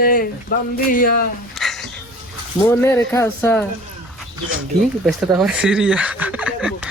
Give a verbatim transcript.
বান্দিয়া মনের খাসা কি বেস্ট তাহলে সিরিয়া